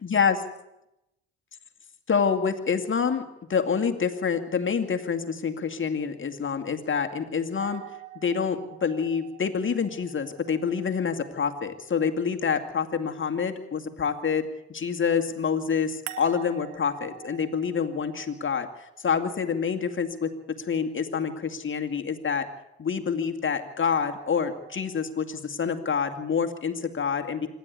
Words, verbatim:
Yes. So with Islam, the only different the main difference between Christianity and Islam is that in Islam, they don't believe they believe in Jesus, but they believe in him as a prophet. So they believe that Prophet Muhammad was a prophet, Jesus, Moses, all of them were prophets, and they believe in one true God. So I would say the main difference with between Islam and Christianity is that we believe that God or Jesus, which is the son of God, morphed into God and